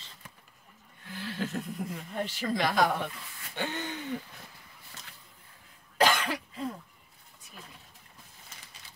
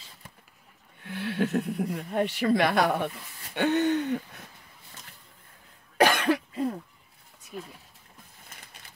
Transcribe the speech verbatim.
Hush your mouth. Excuse me.